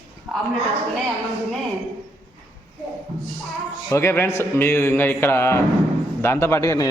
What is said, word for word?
Omelette వేసుకుని అన్నం తిని. ఓకే ఫ్రెండ్స్, మీరు ఇంకా ఇక్కడ దాంతోపాటుగా